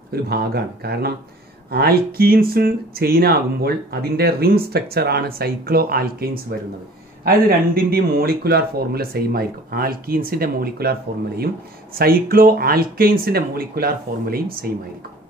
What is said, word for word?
ഒരു ഭാഗമാണ്. കാരണം ആൽക്കീൻസ് ചെയിൻ ആകുമ്പോൾ അതിന്റെ റിംഗ് സ്ട്രക്ചറാണ് സൈക്ലോ ആൽക്കൈൻസ് വരുന്നത്. അതായത് രണ്ടിന്റെയും മോളിക്കുലാർ ഫോർമുല സെയിം ആയിരിക്കും. ആൽക്കീൻസിന്റെ മോളിക്കുലാർ ഫോർമുലയും സൈക്ലോ ആൽക്കൈൻസിന്റെ മോളിക്കുലാർ ഫോർമുലയും സെയിം ആയിരിക്കും.